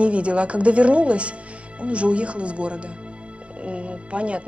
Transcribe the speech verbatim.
не видела. А когда вернулась, он уже уехал из города. Понятно.